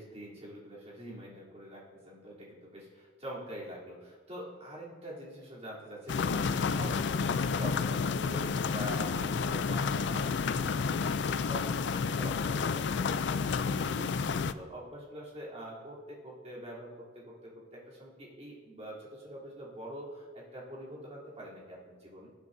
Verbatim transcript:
দিয়ে ছবিগুলো আসলে রিমাইন্ডার করে রাখতেছেন। তো এটা কিন্তু বেশ চমৎকারই লাগলো। তো আরেকটা জিনিস আসলে জানতে চাচ্ছি অভ্যাসগুলো আসলে আ করতে, করতে ব্যবহার করতে, করতে, করতে একটা সময় কি এই বা ছোট, ছোট অভ্যাসগুলো বড় একটা পরিবর্তন আনতে পারে নাকি আপনার জীবনে?